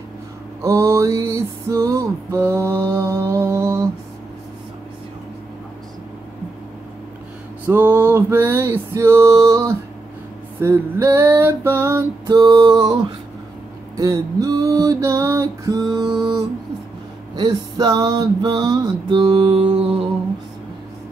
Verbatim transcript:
Hoy su voz, su visión se levantó en una cruz, El Salvador.